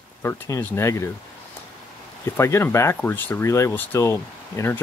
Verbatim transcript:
thirteen is negative. If I get them backwards, the relay will still energize.